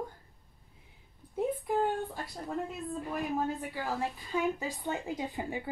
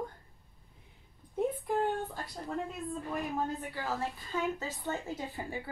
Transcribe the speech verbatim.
These girls, actually one of these is a boy and one is a girl, and they kind they're slightly different. They're